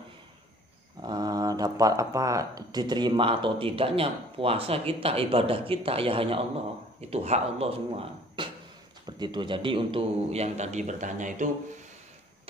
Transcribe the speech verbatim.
uh, dapat apa diterima atau tidaknya puasa kita, ibadah kita ya hanya Allah, itu hak Allah semua. Seperti itu. Jadi untuk yang tadi bertanya itu